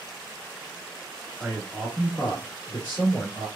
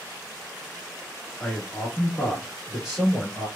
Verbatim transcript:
I have often thought that someone ought